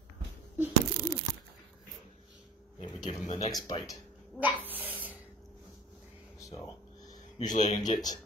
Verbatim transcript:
And we give him the next bite. Yes. So, usually I can get